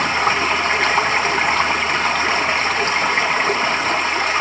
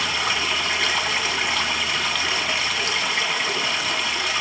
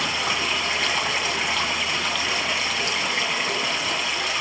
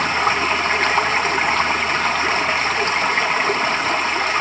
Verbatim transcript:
(no speech)